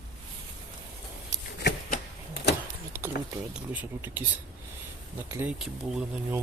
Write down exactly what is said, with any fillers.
Відкрито, я дивлюся, тут якісь наклейки були на ньому.